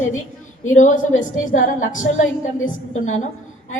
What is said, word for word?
ఈ రోజు వెస్టేజ్ ద్వారా లక్షల్లో ఇన్కమ్ తీసుకుంటున్నాను.